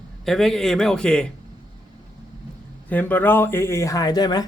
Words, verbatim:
เอฟ เอ็กซ์ เอ ไม่โอเค Temporal เอ เอ High ได้ไหม